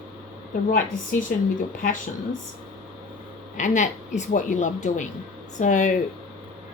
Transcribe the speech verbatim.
the right decision with your passions, and that is what you love doing. So